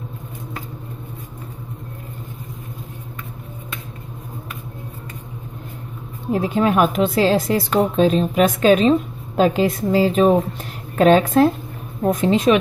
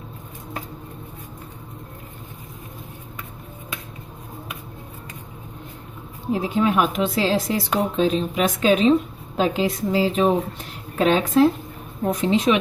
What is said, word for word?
ये देखिए मैं हाथों से ऐसे इसको कर रही हूँ, प्रेस कर रही हूँ ताकि इसमें जो क्रैक्स हैं वो फिनिश हो